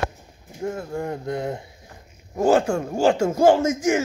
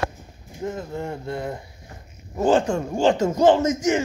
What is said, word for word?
Да, да, да. Вот он, вот он, главный дельник.